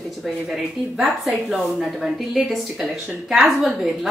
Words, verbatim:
variety web site లో ఉన్నటువంటి latest collection casual wear